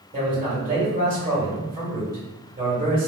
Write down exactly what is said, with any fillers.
There was not a blade of grass growing from root, nor a bird